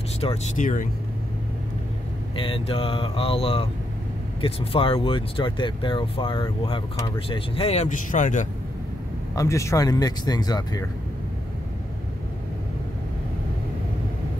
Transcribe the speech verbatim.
start steering, and uh, I'll uh, get some firewood and start that barrel fire, and we'll have a conversation. Hey, I'm just trying to I'm just trying to mix things up here.